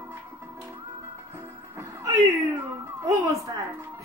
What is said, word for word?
Almost that.